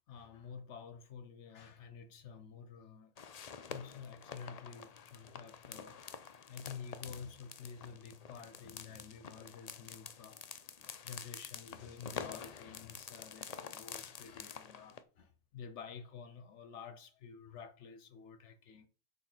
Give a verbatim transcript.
uh, more powerful, yeah, and it's uh, more uh, it's accidentally. uh, but uh, I think ego also plays a big part in that because this new uh, generations doing a lot of things uh, like overspeeding. Uh, they bike on a large speed, reckless overtaking,